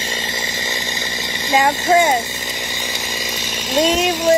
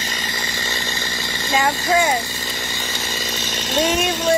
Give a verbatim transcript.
Now push. Leave with